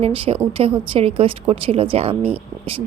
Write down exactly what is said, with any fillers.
সে উঠে হচ্ছে রিকোয়েস্ট করছিল যে আমি